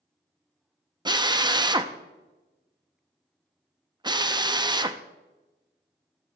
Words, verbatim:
(no speech)